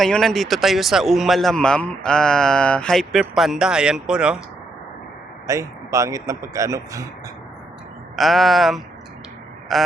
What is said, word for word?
Ngayon nandito tayo sa Umalamam uh, Hyper Panda. Ayan po, no? Ay, pangit ng pagkaano. Ah... uh,